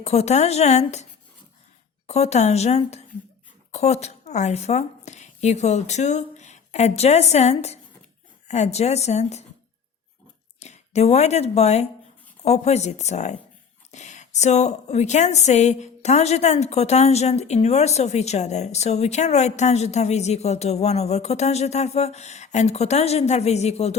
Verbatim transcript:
Kotanjant, kotanjant, kot alfa equal to adjacent, adjacent divided by opposite side. So we can say tangent and cotangent inverse of each other. So we can write tangent alpha is equal to one over cotangent alpha and cotangent alpha is equal to